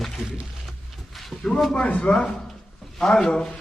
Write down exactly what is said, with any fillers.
Słucham Państwa. Halo.